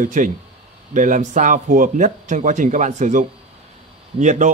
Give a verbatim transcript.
điều chỉnh để làm sao phù hợp nhất trong quá trình các bạn sử dụng. Nhiệt độ